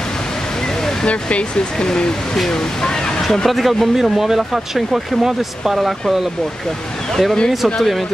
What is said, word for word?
Their faces can move too. Cioè in pratica il bambino muove la faccia in qualche modo e spara l'acqua dalla bocca. E i bambini sotto ovviamente